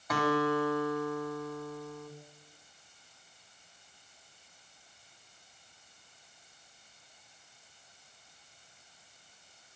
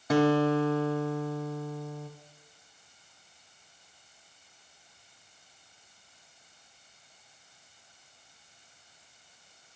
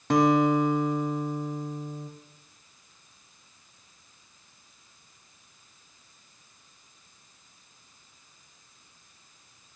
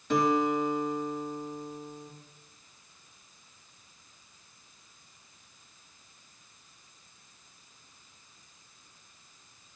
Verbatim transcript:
(no speech)